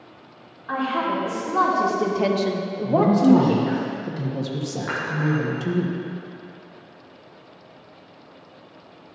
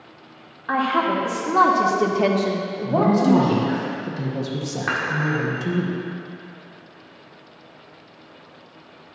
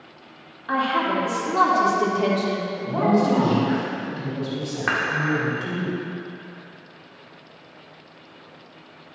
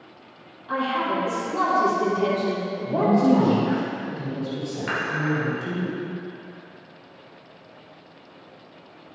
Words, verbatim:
I haven't the slightest intention. What Promise to me the deal as we've set, and I will to you.